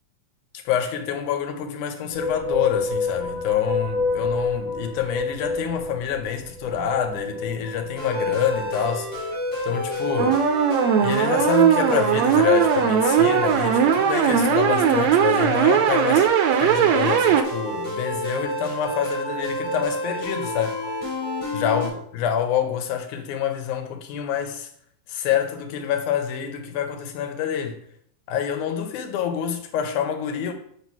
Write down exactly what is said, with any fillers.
Tipo, eu acho que ele tem um bagulho um pouquinho mais conservador, assim, sabe? Então, eu não. E também ele já tem uma família bem estruturada, ele, tem, ele já tem uma grana e tal. Então, tipo. E ele já sabe o que é pra vida, tá ligado? Tipo, medicina. E, tipo, tudo bem que ele estudou bastante, mas ele não é um cara mais experiente. Tipo, o Bezerra, ele tá numa fase da vida dele que ele tá mais perdido, sabe? Já o, já o Augusto, eu acho que ele tem uma visão um pouquinho mais certa do que ele vai fazer e do que vai acontecer na vida dele. Aí eu não duvido do Augusto, tipo, achar uma guria,